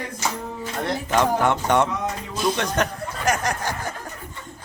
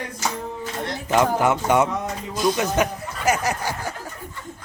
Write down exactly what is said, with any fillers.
थांब थांब थांब तू कसं